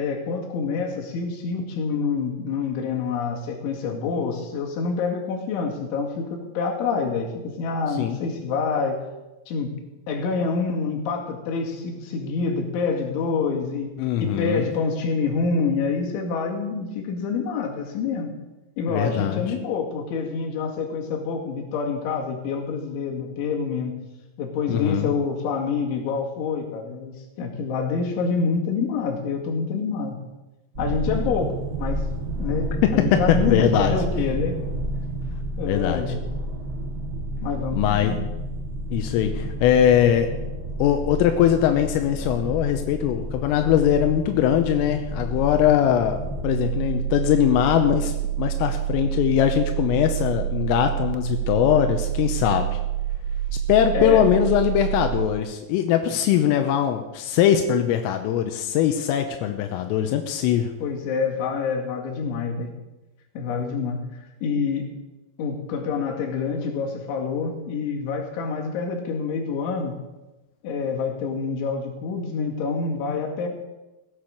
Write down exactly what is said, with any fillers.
É, quando começa, se, se o time não, não engrena uma sequência boa, você não perde confiança, então fica com o pé atrás, aí fica assim, ah, Sim. não sei se vai, o time é, ganha um, empata três seguidos, perde dois, e, uhum. e perde para uns times ruins, aí você vai e fica desanimado, é assim mesmo. Igual Verdade. a gente animou, porque vinha de uma sequência boa, com vitória em casa, e pelo brasileiro, pelo mesmo. Depois uhum. vence o Flamengo, igual foi, cara. Aquilo lá deixou a gente muito animado, eu tô muito animado. A gente é pouco, mas, né? A gente sabe Verdade. fazer o quê, né? Verdade. É, mas vamos. Mas, isso aí. É, outra coisa também que você mencionou a respeito, o Campeonato Brasileiro é muito grande, né? Agora, por exemplo, né, a gente tá desanimado, mas mais pra frente aí a gente começa, engata umas vitórias, quem sabe? Espero pelo é. menos a Libertadores. E não é possível, né? Vão seis para Libertadores, seis, sete para Libertadores, não é possível. Pois é, é vaga demais, velho. É vaga demais. E o campeonato é grande, igual você falou, e vai ficar mais perto, porque no meio do ano é, vai ter o Mundial de Clubes, né? Então vai até